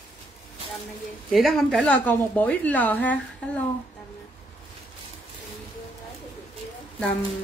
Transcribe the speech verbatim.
Chị đang không trả lời còn một bộ ích lờ ha. Hello. Đầm